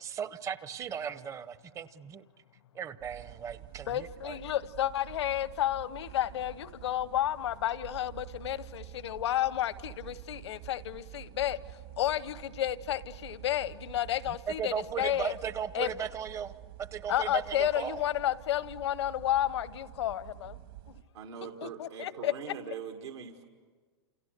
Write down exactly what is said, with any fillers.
certain type of shit on Amazon. Like, you think you get everything. Like, can you, Basically, like, look, somebody had told me, goddamn, you could go to Walmart, buy you a whole bunch of medicine shit in Walmart, keep the receipt and take the receipt back. Or you could just take the shit back. You know, they gonna see that it's bad. If they gonna put it back on your, I think gonna put uh-uh, it back on your tell them you want it on, tell them you want it on the Walmart gift card. Hello. I know at Purina they were giving you